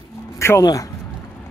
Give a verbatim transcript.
Connor.